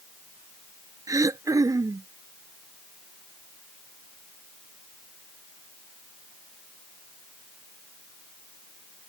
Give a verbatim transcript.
(no speech)